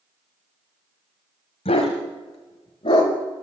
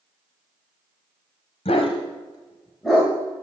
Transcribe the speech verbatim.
(no speech)